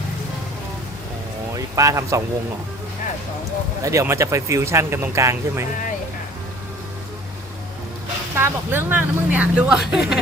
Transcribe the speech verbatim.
โอ้ยป้าทำสองวงเหรอค่ะสองวงแล้วเดี๋ยวมันจะไปฟิวชั่นกันตรงกลางใช่ไหมใช่ค่ะป้าบอกเรื่องมากนะมึงเนี่ยดูอ่ะ